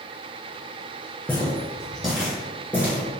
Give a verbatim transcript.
(no speech)